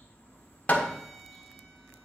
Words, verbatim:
(no speech)